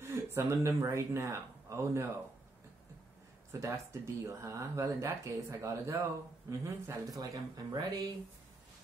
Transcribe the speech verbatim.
Summon them right now. Oh no. So that's the deal, huh? Well, in that case, I gotta go. Mm-hmm. So I look like I'm, I'm ready.